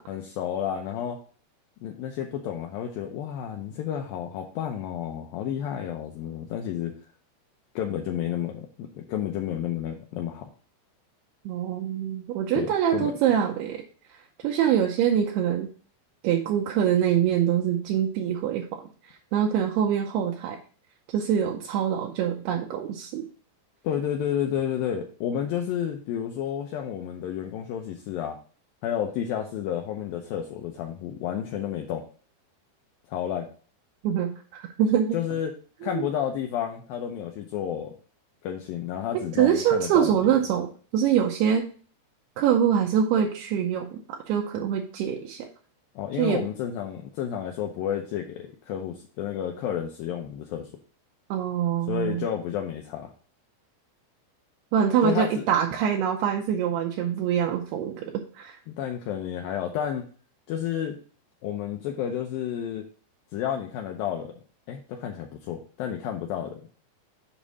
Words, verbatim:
很熟啦，然后那那些不懂的还会觉得哇，你这个好好棒哦，好厉害哦，什么什么，但其实根本就没那么，根本就没有那么那那么好，哦，我觉得大家都这样诶，就像有些你可能给顾客的那一面都是金碧辉煌，然后可能后面后台就是一种超老旧的办公室。对对对对对对对，我们就是比如说像我们的员工休息室啊，还有地下室的后面的厕所的仓库，完全都没动，超烂，就是看不到的地方他都没有去做更新，然后他只可是像厕所那种，不是有些客户还是会去用吧，就可能会借一下。哦，因为我们正常正常来说不会借给客户那个客人使用我们的厕所，哦，所以就比较没差。不然他们就一打开，然后发现是一个完全不一样的风格。但可能也还好，但就是我们这个就是只要你看得到的，哎，都看起来不错，但你看不到的，